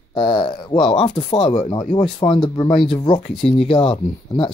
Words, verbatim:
uh, well, after firework night, you always find the remains of rockets in your garden, and that's